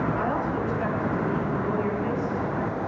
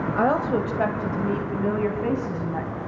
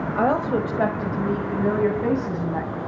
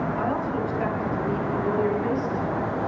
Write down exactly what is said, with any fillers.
I also expected to meet familiar faces in my